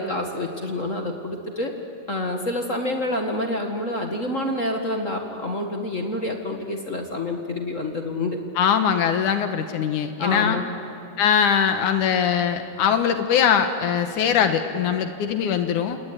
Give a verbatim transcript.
காசு வச்சுருந்தோன்னா அதை கொடுத்துட்டு சில சமயங்கள் அந்த மாதிரி ஆகும்போது அதிகமான நேரத்தில் அந்த அமௌண்ட் வந்து என்னுடைய அக்கௌண்ட்டுக்கே சில சமயம் திருப்பி வந்தது உண்டு. ஆமாங்க. அதுதாங்க பிரச்சனையே. ஏன்னா, ஆமா. அ அந்த அவங்களுக்கு போய் அ சேராது. நம்மளுக்கு திரும்பி வந்துரும்.